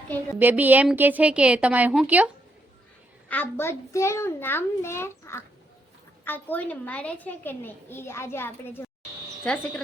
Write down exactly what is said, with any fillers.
Baby એમ કે છે કે તમારે શું કયો? આ બધેનું નામ ને આ કોઈને મારે છે કે નહીં એ આજે આપણે